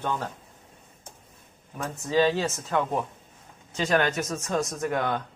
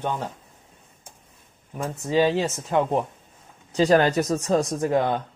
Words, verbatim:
装的，我们直接 yes 跳过。接下来就是测试这个